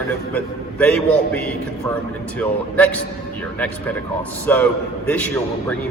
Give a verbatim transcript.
but they won't be confirmed until next year, next Pentecost. So this year we're bringing